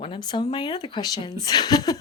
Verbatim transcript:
one of some of my other questions.